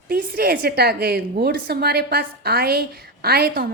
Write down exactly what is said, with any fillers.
तीसरी एसेट आ गई गुड्स हमारे पास आए आए तो